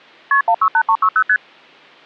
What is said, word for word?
(no speech)